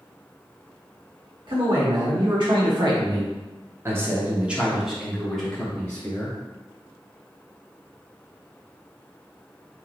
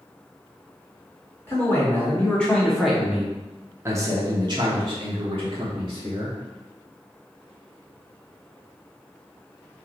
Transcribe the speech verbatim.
"Come away, madam, you are trying to frighten me," I said in the childish anger which accompanies fear.